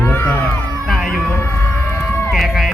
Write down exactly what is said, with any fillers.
แล้วก็ได้อยู่แก้ไข